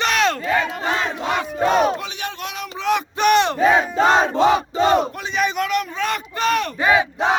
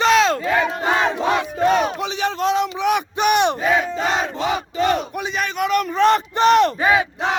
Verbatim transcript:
গ্রেপ্তার ভক্ত কলিজার গরম রক্ত গ্রেপ্তার ভক্ত কলিজায় গরম রক্ত গ্রেপ্তার